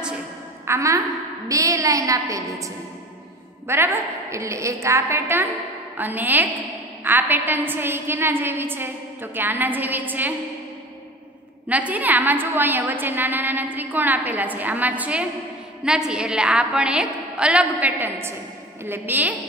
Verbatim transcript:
છે, આમાં બે લાઈન આપેલી છે બરાબર, એટલે એક આ પેટર્ન અને એક આ પેટર્ન છે એ કેના જેવી છે તો કે આના જેવી છે નથી ને, આમાં જુઓ અહીંયા વચ્ચે નાના નાના ત્રિકોણ આપેલા છે, આમાં છે નથી, એટલે આ પણ એક અલગ પેટર્ન છે, એટલે બે